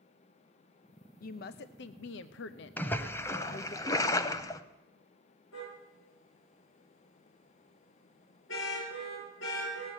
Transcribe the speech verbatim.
You mustn't think me impertinent.